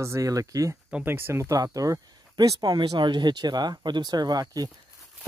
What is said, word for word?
Fazer ele aqui, então tem que ser no trator, principalmente na hora de retirar. Pode observar que